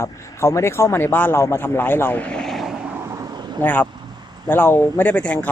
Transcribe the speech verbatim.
ครับเขาไม่ได้เข้ามาในบ้านเรามาทำร้ายเรานะครับแล้วเราไม่ได้ไปแทงเขา